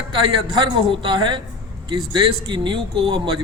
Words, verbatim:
का यह धर्म होता है कि इस देश की नींव को वह मजबूत